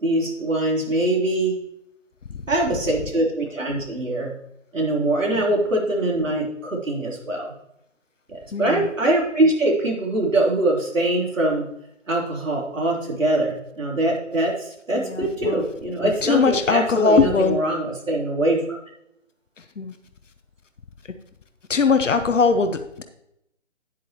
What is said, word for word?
these wines maybe, I would say two or three times a year and no more. And I will put them in my cooking as well. Yes, but I, I appreciate people who don't who abstain from alcohol altogether. Now that that's that's Yeah. good too. You know, it's Too much nothing alcohol absolutely nothing will wrong with staying away from it. too much alcohol will d-